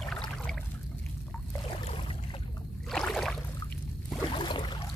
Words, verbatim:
(no speech)